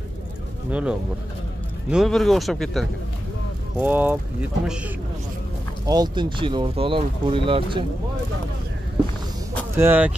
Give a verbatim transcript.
nol o'n bir. nol birga o'xshab ketar ekan. Xo'p, yetmish oltinchi yil o'rtoqlar, ko'ringlarchi. Tak.